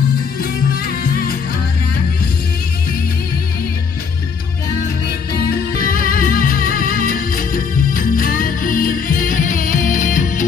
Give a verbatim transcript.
(no speech)